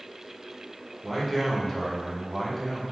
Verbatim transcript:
Lie down, darling, lie down.